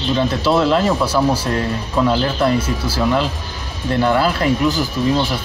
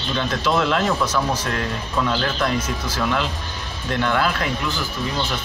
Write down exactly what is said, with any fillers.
Durante todo el año pasamos eh, con alerta institucional de naranja, incluso estuvimos hasta